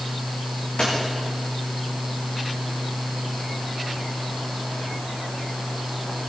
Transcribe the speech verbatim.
(no speech)